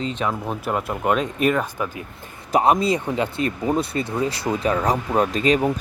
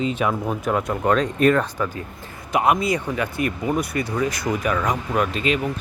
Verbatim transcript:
যানবাহন চলাচল করে এই রাস্তা দিয়ে। তো আমি এখন যাচ্ছি বনশ্রী ধরে সোজা রামপুরার দিকে এবং